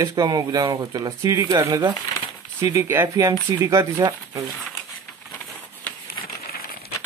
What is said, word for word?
यसको म बुझाउन खोज्छु ल सीडी को हेर्नु त सीडी को एफएम सीडी कति छ